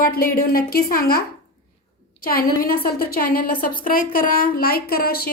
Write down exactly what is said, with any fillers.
वाटलं व्हिडिओ नक्की सांगा. चॅनल नवीन असाल तर चॅनलला सबस्क्राईब करा, लाईक करा, शेअर